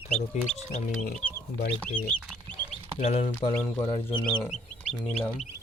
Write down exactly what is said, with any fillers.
তেরো পিস আমি বাড়িতে লালন পালন করার জন্য নিলাম।